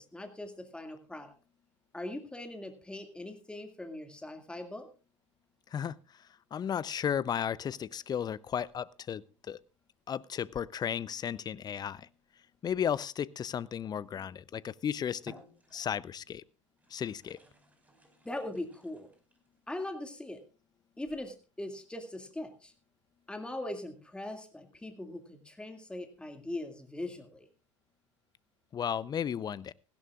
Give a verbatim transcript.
not just the final product. Are you planning to paint anything from your sci fi book? I'm not sure my artistic skills are quite up to the up to portraying sentient A I. Maybe I'll stick to something more grounded, like a futuristic cyberscape, cityscape. That would be cool. I love to see it, even if it's just a sketch. I'm always impressed by people who can translate ideas visually. Well, maybe one day.